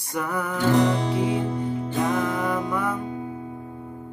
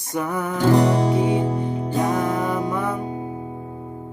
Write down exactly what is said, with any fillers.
sa akin lamang.